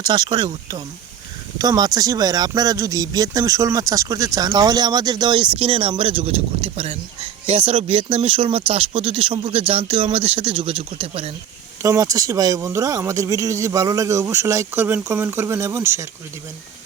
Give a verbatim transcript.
চাষ করাই উত্তম। তো মাছ চাষি ভাইরা, আপনারা যদি ভিয়েতনামি শোল মাছ চাষ করতে চান তাহলে আমাদের দেওয়া স্ক্রিনে নাম্বারে যোগাযোগ করতে পারেন। এছাড়াও ভিয়েতনামি শোল মাছ চাষ পদ্ধতি সম্পর্কে জানতেও আমাদের সাথে যোগাযোগ করতে পারেন। তো মাছ চাষি ভাই বন্ধুরা, আমাদের ভিডিও যদি ভালো লাগে অবশ্যই লাইক করবেন, কমেন্ট করবেন এবং শেয়ার করে দিবেন।